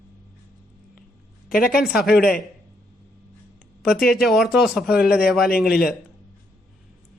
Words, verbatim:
കിഴക്കൻ സഭയുടെ, പ്രത്യേകിച്ച് ഓർത്തഡോക്സ് സഭകളിലെ ദേവാലയങ്ങളിൽ